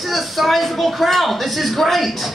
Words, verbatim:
This is a sizable crowd. This is great.